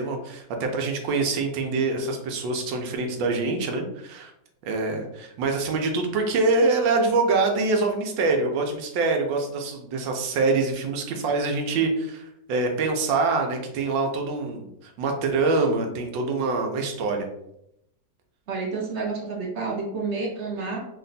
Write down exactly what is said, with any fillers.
até pra gente conhecer e entender essas pessoas que são diferentes da gente, né? É, mas acima de tudo porque ela é advogada e resolve mistério. Eu gosto de mistério, eu gosto das, dessas séries e filmes que faz a gente é, pensar, né? Que tem lá todo um, uma trama, tem toda uma, uma história. Olha, então você vai gostar de qual? De Comer, Amar